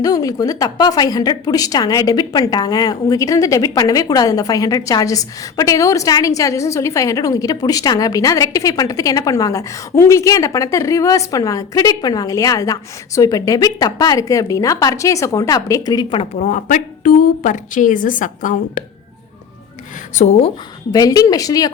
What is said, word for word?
வந்து உங்களுக்கு வந்து தப்பாக ஃபைவ் ஹண்ட்ரட் பிடிச்சிட்டாங்க, டெபிட் பண்ணிட்டாங்க, உங்ககிட்ட இருந்து டெபிட் பண்ணவே கூடாது அந்த ஃபைவ் ஹண்ட்ரட் சார்ஜஸ், பட் ஏதோ ஒரு ஸ்டாண்டிங் சார்ஜஸ்ன்னு சொல்லி ஃபைவ் ஹண்ட்ரட் உங்ககிட்ட பிடிச்சிட்டாங்க அப்படின்னா அதை ரெக்டிஃபை பண்ணுறதுக்கு என்ன பண்ணுவாங்க, உங்களுக்கே அந்த பணத்தை ரிவர்ஸ் பண்ணுவாங்க, கிரெடிட் பண்ணுவாங்க இல்லையா, அதுதான். ஸோ இப்போ டெபிட் தப்பாக இருக்குது அப்படின்னா பர்ச்சேஸ் அக்கௌண்ட்டை அப்படியே கிரெடிட் பண்ண போகிறோம். அப்போ two purchases account. So welding machinery